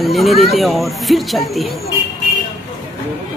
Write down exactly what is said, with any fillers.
लेने देते हैं और फिर चलते हैं।